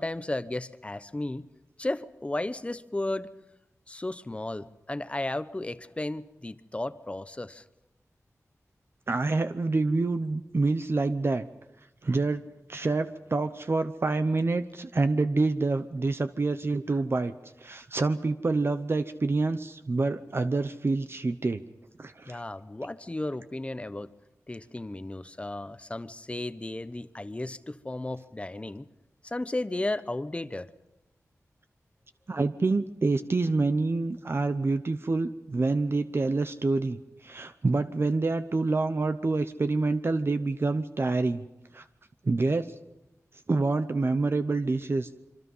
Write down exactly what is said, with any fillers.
Sometimes a guest asks me, Chef, why is this food so small? And I have to explain the thought process. I have reviewed meals like that. Just chef talks for five minutes and the dish di- disappears in two bites. Some people love the experience, but others feel cheated. Yeah, what's your opinion about tasting menus? Uh, some say they're the highest form of dining, some say they are outdated. I think tasties menu are beautiful when they tell a story, but when they are too long or too experimental, they become tiring. Guests want memorable dishes,